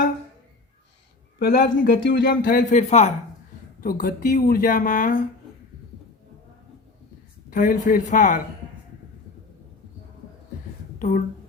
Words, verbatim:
પદાર્થની ગતિ ઉર્જામાં થયેલ ફેરફાર, તો ગતિ ઉર્જામાં થયેલ ફેરફાર તો